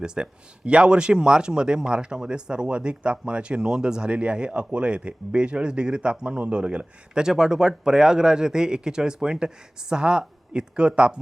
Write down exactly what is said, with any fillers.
दिसते। यावर्षी मार्चमध्ये महाराष्ट्रामध्ये सर्वाधिक तापमानाची नोंद झालेली आहे अकोला येथे बेचाळीस डिग्री तापमान नोंदवलं गेलं। त्याच्या पाठोपाठ प्रयागराज येथे एक्केचाळीस पॉईंट सहा इतकं तापमान